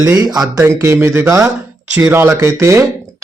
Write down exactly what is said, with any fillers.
అద్దంకి మీదుగా చీరాలకైతే